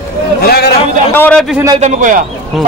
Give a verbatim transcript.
Ada orang di sini tadi kami koya.